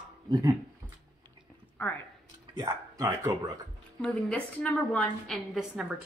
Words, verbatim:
All right. Yeah. All right, go, Brooke. Moving this to number one and this number two.